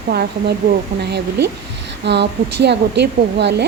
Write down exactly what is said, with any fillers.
খোৱাৰ সময়ত বৰষুণ আহে বুলি পুথি আগতেই পঢ়োৱালে